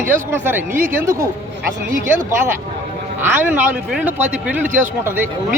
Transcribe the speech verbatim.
చేసుకున్నా సరే నీకెందుకు అసలు నీకేందు బాధ? ఆమె నాలుగు పెళ్ళిళ్ళు పది పెళ్ళిళ్ళు చేసుకుంటుంది.